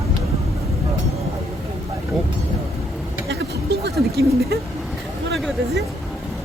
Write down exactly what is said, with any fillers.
어? 약간 밥동 같은 느낌인데? 뭐라 그래야 되지?